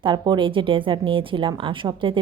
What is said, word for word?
তারপর এই যে ডেজার্ট নিয়েছিলাম। আর সবচাইতে